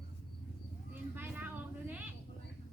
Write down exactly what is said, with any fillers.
เป็นใบลาออกเดี๋ยวนี้